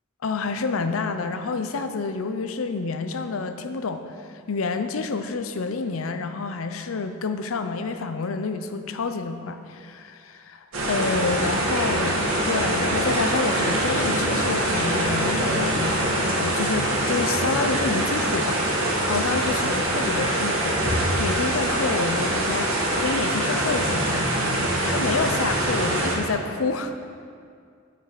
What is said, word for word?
哦，还是蛮大的。然后一下子由于是语言上的听不懂，语言基础是学了一年，然后还是跟不上嘛，因为法国人的语速超级的快。呃，然后对，再加上我觉得这个其实可能就是就是希腊的是零基础吧，然后当时学的特别的每天上课我跟每天上课的时候，他没有下课，我就一直在哭。